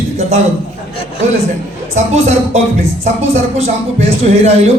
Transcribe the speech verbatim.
తాగదు వదిలేసండి. సబ్బు సర్పు okay please. సబ్బు సర్పు షాంపూ పేస్ట్ హెయిర్ ఆయిల్